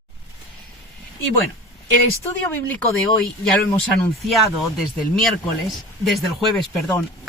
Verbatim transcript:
Y bueno, el estudio bíblico de hoy ya lo hemos anunciado desde el miércoles, desde el jueves, perdón,